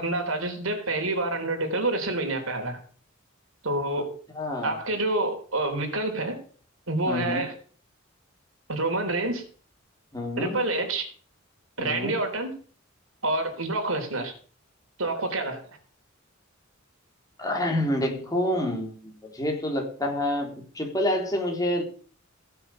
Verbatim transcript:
बंदा था जिसने पहली बार अंडरटेकर को रेसलमेनिया पे हराया। तो हाँ। आपके जो विकल्प है वो है Roman Reigns, triple H, Randy Orton और ब्रॉक लेसनर। तो आपको क्या लगता है? देखो मुझे तो लगता है ट्रिपल एच से मुझे